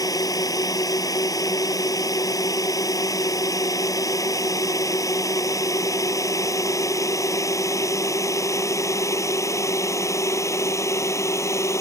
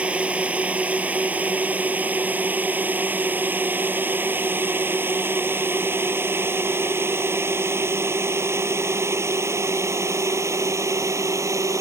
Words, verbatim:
(no speech)